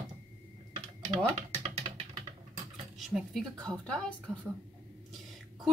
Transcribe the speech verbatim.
Ja. Schmeckt wie gekaufter Eiskaffee.